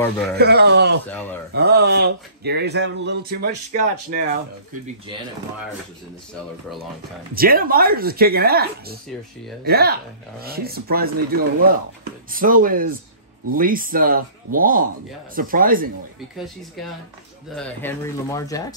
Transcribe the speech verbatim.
Oh. Cellar. Oh, Gary's having a little too much scotch now. No, it could be Janet Myers was in the cellar for a long time. Janet Myers is kicking ass. This here she is. Yeah, okay. All right. She's surprisingly doing well. So is Lisa Wong. Yes. Surprisingly, because she's got the Henry Lamar Jackson.